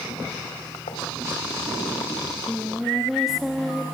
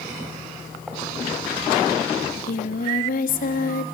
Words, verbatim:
In my right side.